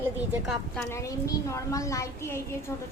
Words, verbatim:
দিয়েছে কাপ্তান, আর এমনি normal nightie এই যে ছোট